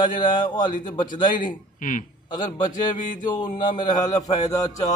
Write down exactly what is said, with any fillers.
ਜਿਹੜਾ ਉਹ ਹਾਲੀ ਤੇ ਬਚਦਾ ਹੀ ਨਹੀਂ। ਅਗਰ ਬਚੇ ਵੀ ਤੇ ਉਹਨਾਂ ਮੇਰੇ ਖਿਆਲ फायदा